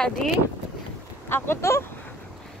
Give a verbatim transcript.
Jadi aku tuh